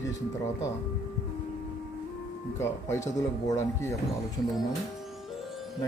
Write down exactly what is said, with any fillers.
చేసిన తర్వాత ఇంకా పై చదువులకు పోవడానికి అప్పుడు ఆలోచనలో ఉన్నాము.